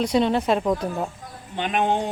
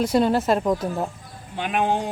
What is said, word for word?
పులుసు నూనె సరిపోతుందా? మనం